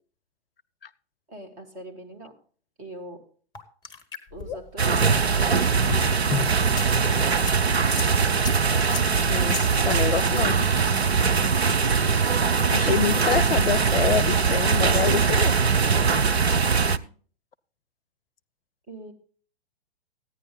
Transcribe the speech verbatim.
É, a série é bem legal. E o, os atores. Também gosto muito. Achei muito interessante a série, mas é isso mesmo. E